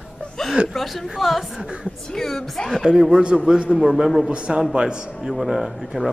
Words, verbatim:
Brush and floss. Scoobs. Any words of wisdom or memorable sound bites you wanna you can wrap